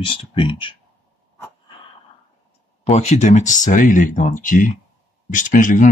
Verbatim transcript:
بیست و پنج. با کی دەمێتە سەرەی لێکدان کی بیست و پنج لێکدان